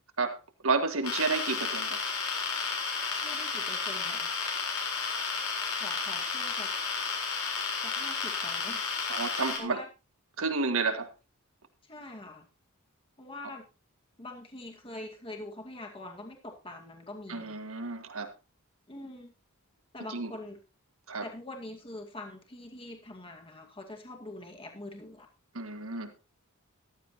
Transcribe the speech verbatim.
ครับ ร้อยเปอร์เซ็นต์ เชื่อได้กี่เปอร์เซ็นต์ครับ? เชื่อได้กี่เปอร์เซ็นต์เหรอ? ขอ ขอเชื่อสัก สัก ห้าสิบ ก่อน อ๋อ ทเพราำ ะวมั่า น ครึ่งหนึ่งเลยเหรอครับ? ใช่ค่ะ เพราะว่าบางทีเคย เคยดูเขาพยากรณ์ก็ไม่ตกตามนั้นก็มีอืนะ ม ครับ อืม แต่บจางริง คน ครแตั่บ ทุกวันนี้คือฟังพี่ที่ทำงานอะค่ะ เขาจะชอบดูในแอปมือถืออะ อืม